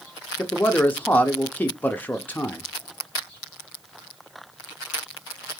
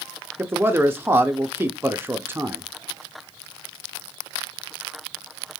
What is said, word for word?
If the weather is hot, it will keep but a short time.